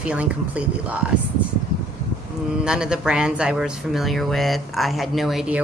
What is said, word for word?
feeling completely lost. None of the brands I was familiar with, I had no idea